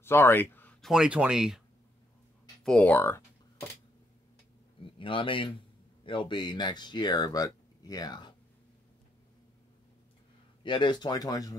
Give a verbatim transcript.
Sorry, twenty twenty-four. You know what I mean? It'll be next year, but yeah. Yeah, it is twenty twenty-four.